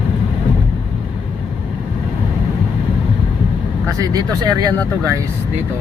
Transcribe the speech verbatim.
Kasi dito sa area na to guys, dito